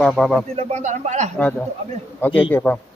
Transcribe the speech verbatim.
Faham, faham, faham. Okey, okey, faham.